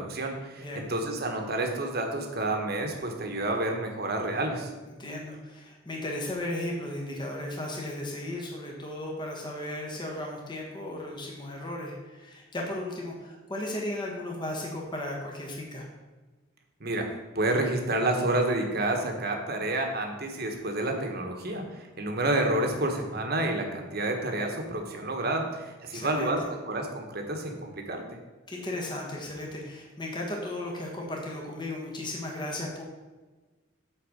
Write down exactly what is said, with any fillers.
acción. Bien, Entonces, anotar estos datos cada mes, pues te ayuda a ver mejoras reales. entiendo. Me interesa ver ejemplos de indicadores fáciles de seguir, sobre todo para saber si ahorramos tiempo o reducimos errores. Ya por último, ¿cuáles serían algunos básicos para cualquier finca? Mira, puedes registrar las horas dedicadas a cada tarea antes y después de la tecnología, el número de errores por semana y la cantidad de tareas o producción lograda. Así evalúas Excelente. mejoras concretas sin complicarte. Qué interesante, excelente. Me encanta todo lo que has compartido conmigo. Muchísimas gracias por